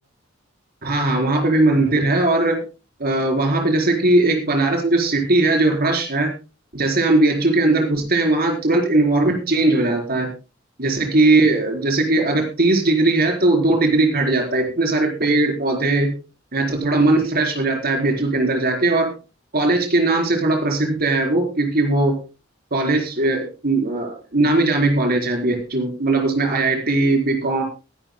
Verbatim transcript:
हाँ हाँ, वहाँ पे भी मंदिर है। और अ, वहाँ पे जैसे कि एक बनारस जो सिटी है, जो रश है, जैसे हम बीएचयू के अंदर घुसते हैं वहाँ तुरंत इन्वायरमेंट चेंज हो जाता है। जैसे कि जैसे कि अगर तीस डिग्री है तो दो डिग्री घट जाता है, इतने सारे पेड़ पौधे हैं, तो थोड़ा मन फ्रेश हो जाता है बीएचयू के अंदर जाके। और कॉलेज के नाम से थोड़ा प्रसिद्ध है वो, क्योंकि वो कॉलेज नामी जामी कॉलेज है बीएचयू, मतलब उसमें आईआईटी, बीकॉम